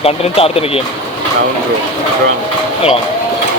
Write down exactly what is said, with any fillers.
Country నుంచి ఆడుతున్న game. అవును బ్రో. Wrong wrong